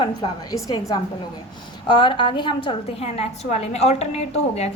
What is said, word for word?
Sunflower, इसके example हो गए। और आगे हम चलते हैं नेक्स्ट वाले में। ऑल्टरनेट तो हो गया